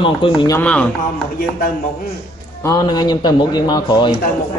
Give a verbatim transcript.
mong cùi mình nhom màu dương tơ mộng nâng anh nhom tơ mộng dương màu khỏi